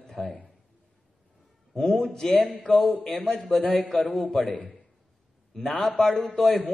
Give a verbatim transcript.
થાય. હું જેમ કહું એમ જ બધાએ કરવું પડે. ના પાડું તોય હું